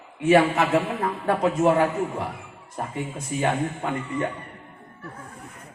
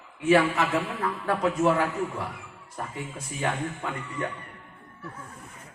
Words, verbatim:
yang kagak menang dapat juara juga, saking kesiannya panitia.